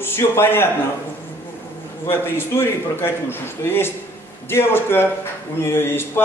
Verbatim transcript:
Все понятно в этой истории про Катюшу, что есть девушка, у нее есть папа.